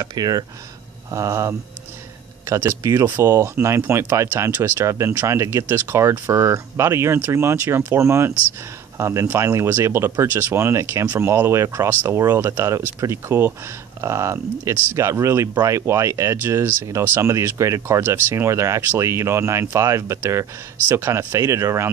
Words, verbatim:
up here. Um, got this beautiful nine point five time twister. I've been trying to get this card for about a year and three months, year and four months. Um, and finally was able to purchase one, and it came from all the way across the world. I thought it was pretty cool. Um, it's got really bright white edges. You know, some of these graded cards I've seen where they're actually, you know, a nine five, but they're still kind of faded around